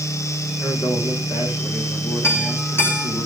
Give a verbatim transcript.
Ergo, look backward in the word master.